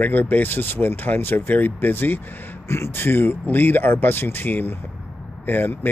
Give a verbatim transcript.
regular basis when times are very busy to lead our busing team and make